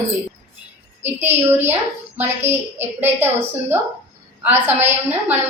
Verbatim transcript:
ఇట్టి యూరియా మనకి ఎప్పుడైతే వస్తుందో ఆ సమయంలో మనం